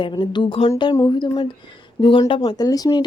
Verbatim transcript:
মানে দু ঘন্টার মুভি তোমার দু ঘন্টা পঁয়তাল্লিশ মিনিট